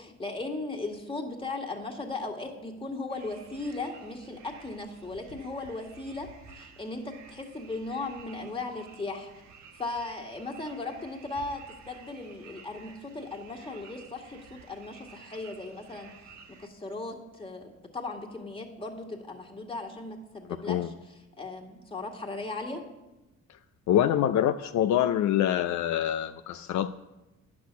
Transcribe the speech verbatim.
لان الصوت بتاع القرمشه ده اوقات بيكون هو الوسيله مش الاكل نفسه، ولكن هو الوسيله ان انت تحس بنوع من انواع الارتياح. فمثلا جربت ان انت بقى تستبدل صوت القرمشه الغير صحي بصوت قرمشه صحيه، زي مثلا مكسرات، طبعا بكميات برضو تبقى محدوده علشان ما تسببلكش مفهوم. سعرات حراريه عاليه. هو انا ما جربتش موضوع المكسرات